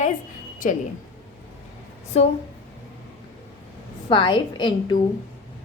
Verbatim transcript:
guys चलिए, so five into